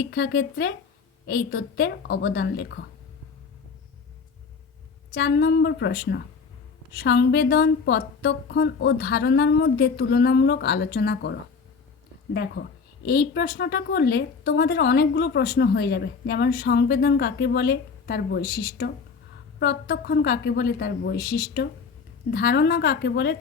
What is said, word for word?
শিক্ষাক্ষেত্রে এই তত্ত্বের অবদান লেখো। চার নম্বর প্রশ্ন, সংবেদন, প্রত্যক্ষণ ও ধারণার মধ্যে তুলনামূলক আলোচনা করো। দেখো, এই প্রশ্নটা করলে তোমাদের অনেকগুলো প্রশ্ন হয়ে যাবে, যেমন সংবেদন কাকে বলে, তার বৈশিষ্ট্য, প্রত্যক্ষণ কাকে বলে, তার বৈশিষ্ট্য, ধারণা কাকে বলে,